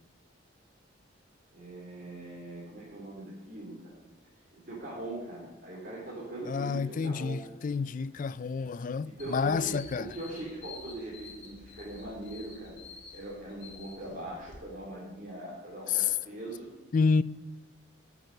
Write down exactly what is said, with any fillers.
É, como é que é o nome daquilo, cara? Tem o Carrom, cara. Aí o cara que tá tocando Ah, música de entendi, Carrom. entendi, Carrom, aham. Então, Massa, assim, o que cara. eu achei que faltou de repente, que ficaria maneiro, cara, era, era um contrabaixo para dar uma linha, para dar um certo peso. Sim.